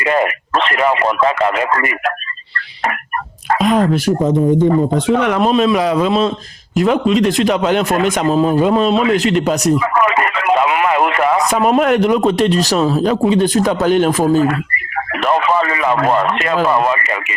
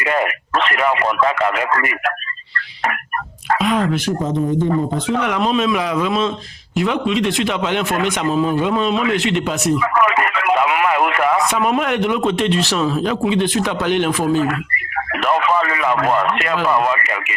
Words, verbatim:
vous serez en contact avec lui. Ah, monsieur, pardon, aidez-moi. Parce que là, là moi-même, là, vraiment, je vais courir de suite à parler informer sa maman. Vraiment, moi, je suis dépassé. Sa maman est où ça? Sa maman est de l'autre côté du champ. Il a couru de suite à parler l'informer. Donc, il faut aller la voir. Si elle peut avoir quelqu'un.